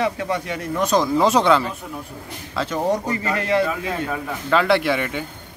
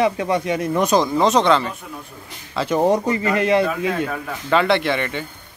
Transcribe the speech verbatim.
आपके पास यानी नौ सौ नौ सौ ग्राम है। अच्छा और कोई भी है या डालडा, डालडा क्या रेट है?